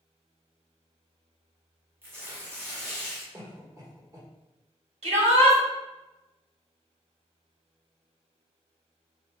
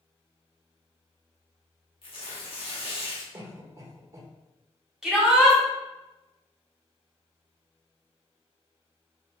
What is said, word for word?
Get off!